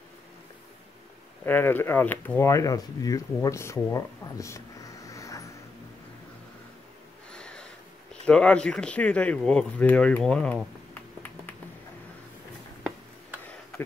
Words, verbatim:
and it, as bright as you once saw us. So as you can see, they work very well.